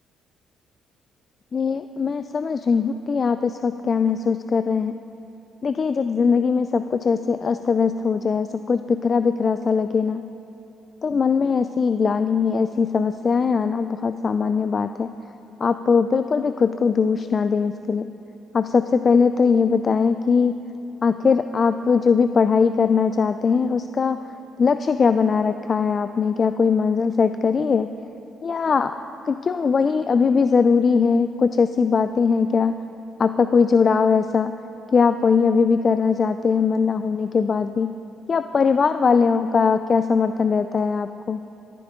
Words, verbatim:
जी, मैं समझ रही हूँ कि आप इस वक़्त क्या महसूस कर रहे हैं। देखिए, जब ज़िंदगी में सब कुछ ऐसे अस्त-व्यस्त हो जाए, सब कुछ बिखरा-बिखरा सा लगे ना, तो मन में ऐसी ग्लानि, ऐसी समस्याएँ आना बहुत सामान्य बात है। आप बिल्कुल भी खुद को दोष ना दें इसके लिए। आप सबसे पहले तो ये बताएँ कि आखिर आप जो भी पढ़ाई करना चाहते हैं, उसका लक्ष्य क्या बना रखा है आपने? क्या कोई मंज़िल सेट करी है? या क्यों वही अभी भी ज़रूरी है? कुछ ऐसी बातें हैं क्या? आपका कोई जुड़ाव ऐसा कि आप वही अभी भी करना चाहते हैं मन ना होने के बाद भी? या परिवार वालों का क्या समर्थन रहता है आपको?